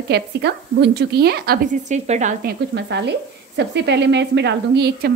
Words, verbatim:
Capsicum भुन चुकी हैं। अब इस स्टेज पर डालते हैं कुछ मसाले। सबसे पहले मैं इसमें डाल दूंगी एक चम्मच